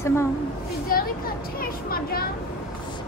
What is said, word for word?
Simone. Is there like a test, madam?